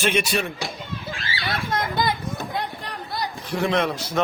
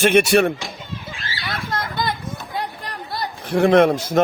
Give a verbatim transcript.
Geçelim. Kırmayalım şunu.